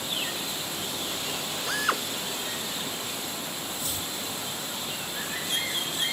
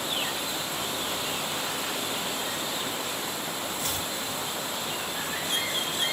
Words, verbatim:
(no speech)